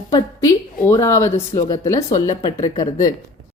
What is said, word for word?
முப்பத்தி ஓராவது ஸ்லோகத்துல சொல்லப்பட்டிருக்கிறது.